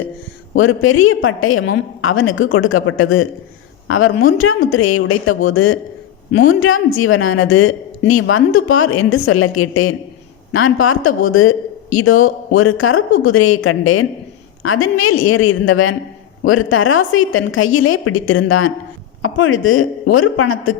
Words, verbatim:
ஒரு பெரிய பட்டயமும் அவனுக்கு கொடுக்கப்பட்டது. அவர் மூன்றாம் முத்திரையை உடைத்தபோது, மூன்றாம் ஜீவனானது, நீ வந்து பார் என்று சொல்ல கேட்டேன். நான் பார்த்தபோது இதோ ஒரு கருப்பு குதிரையை கண்டேன். அதன் மேல் ஏறியிருந்தவன் ஒரு தராசை தன் கையிலே பிடித்திருந்தான். அப்பொழுது ஒரு பணத்துக்கு